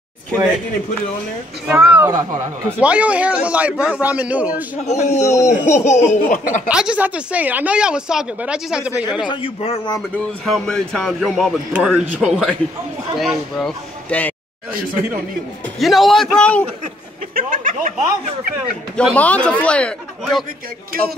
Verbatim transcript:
Connect it and put it on there? No. Okay, hold on, hold on, hold on. Why your hair look like burnt ramen noodles? Ooh. I just have to say it. I know y'all was talking, but I just have Listen, to bring it up. Every time you burn ramen noodles, how many times your mama burned your life? Dang, bro. Dang. So he don't need one. You know what, bro? Your mom's a failure. Your mom's a player. Yo,